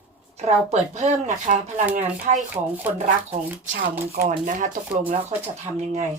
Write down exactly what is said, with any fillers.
เราเปิดเพิ่มนะคะพลังงานไพ่ของคนรักของชาวมังกรนะคะตกลงแล้วเขาจะทำยังไง